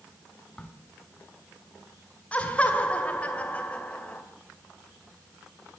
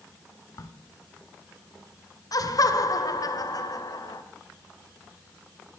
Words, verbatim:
(no speech)